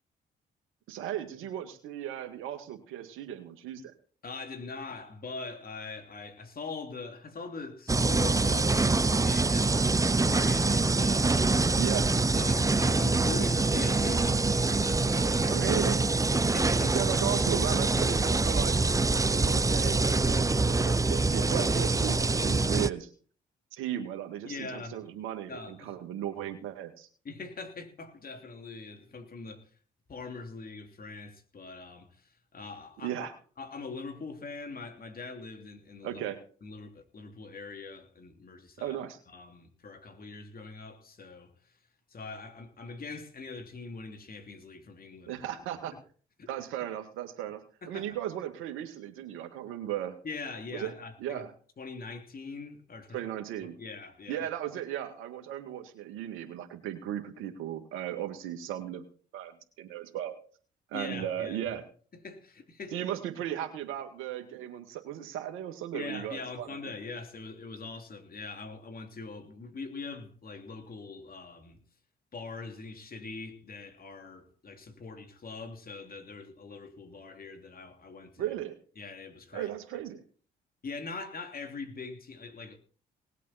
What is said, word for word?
So hey, did you watch the uh, the Arsenal P S G game on Tuesday? I did not, but I, I I saw the I saw the weird team where like they just seem to have so much money yeah. and kind of annoying players. Yeah, they are definitely from from the Farmers League of France, but um, uh, I'm, yeah, I'm a Liverpool fan. My my dad lived in in the okay. Liverpool area in Merseyside oh, nice. um, for a couple of years growing up. So so I, I'm I'm against any other team winning the Champions League from England. That's fair enough. That's fair enough. I mean, you guys won it pretty recently, didn't you? I can't remember. Yeah, yeah, yeah. twenty nineteen or twenty nineteen. Yeah, yeah, yeah. That was it. Yeah, I watched. I remember watching it at uni with like a big group of people. Uh, obviously, some Liverpool fans in there as well. And yeah, uh, yeah. yeah. So you must be pretty happy about the game on. Was it Saturday or Sunday? Yeah, you yeah, on Sunday. Yes, it was. It was awesome. Yeah, I, I went to. A, we we have like local. Um, bars in each city that are like support each club. So that there was a Liverpool bar here that I, I went to. Really? Yeah, it was crazy. Hey, that's crazy. Yeah, not not every big team like, like